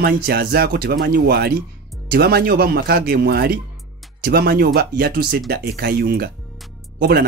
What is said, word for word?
manyi kyazaako tebamanyi waali tebamanyi oba mu maka ge mwali tebamanyi oba yatuuse dda e Kayunga wabula